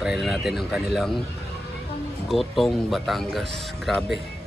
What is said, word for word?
Try na natin ang kanilang Gotong Batangas. Grabe.